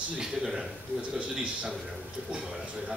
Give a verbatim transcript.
治理这个人，因为这个是历史上的人物，就不合了，所以他